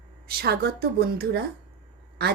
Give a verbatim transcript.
স্বাগত বন্ধুরা।